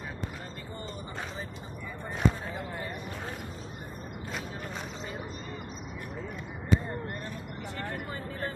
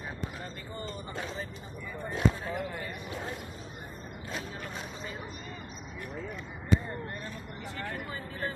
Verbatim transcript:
Sabi ko, nakadrive din ako ng panahon. Isipin mo, hindi lang